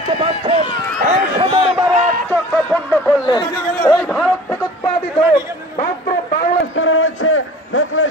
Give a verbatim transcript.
করলেন ওই ভারত থেকে উৎপাদিত মাত্র বাংলাদেশে রয়েছে